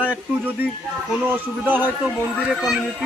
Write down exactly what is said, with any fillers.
একটু যদি কোনো অসুবিধা হয় তো মন্দিরে কমিউনিটি